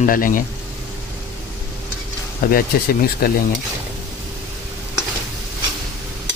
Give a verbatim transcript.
डालेंगे। अभी अच्छे से मिक्स कर लेंगे।